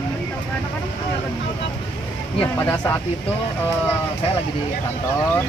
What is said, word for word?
Iya, pada saat itu uh, saya lagi di kantor,